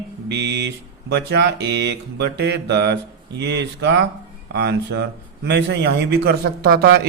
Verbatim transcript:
बीस बचा एक बटे दस, ये इसका आंसर। मैं इसे यहीं भी कर सकता था,